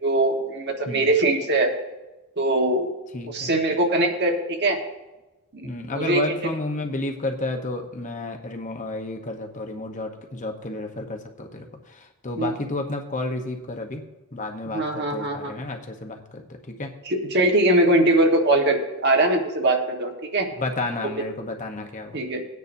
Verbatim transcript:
जो मतलब मेरे फील्ड से है, तो उससे मेरे को कनेक्ट कर, ठीक है। अगर वर्क फ्रॉम होम में बिलीव करता है तो मैं रिमोट ये कर सकता हूँ, रिमोट जॉब जॉब के लिए रेफर कर सकता हूँ तेरे को। तो बाकी तू अपना कॉल रिसीव कर, अभी बाद में बात करते हैं इस बारे में, अच्छे से बात करते हैं, ठीक है। चल ठीक है, मेरे को इंटरव्यूअर को कॉल कर आ रहा है, मैं तुझसे बात करता हूँ, ठीक है। बताना मेरे को, बताना क्या, ठीक है।